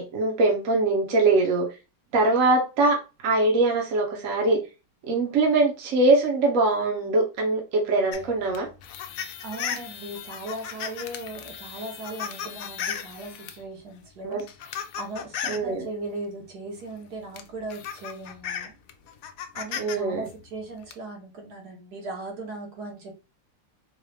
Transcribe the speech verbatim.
నువ్వు పెంపొందించలేదు. తర్వాత ఆ ఐడియాని అసలు ఒకసారి ఇంప్లిమెంట్ చేసుంటే బాగుండు అని ఎప్పుడైనా అనుకున్నావా? అవునండి. చాలాసార్లు చాలాసార్లు అనుకున్నానండి. చాలా సిచ్యువేషన్స్లో అనవసరంగా చేయలేదు, చేసి ఉంటే నాకు కూడా వచ్చేదేమో అని చాలా సిచ్యువేషన్స్లో అనుకున్నానండి. రాదు నాకు అని చెప్పి